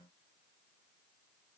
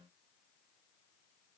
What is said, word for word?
(no speech)